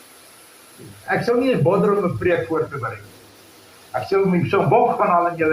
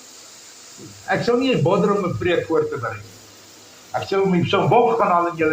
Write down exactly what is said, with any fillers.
Ek sou nie 'n bodem 'n preek voor te bring. Ek sou my sou wou gaan haal en julle